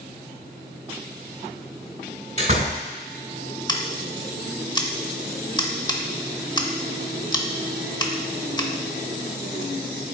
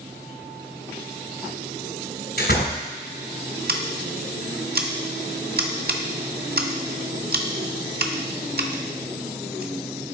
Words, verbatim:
(no speech)